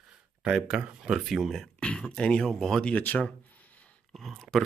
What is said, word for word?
Type का perfume है। Any how बहुत ही अच्छा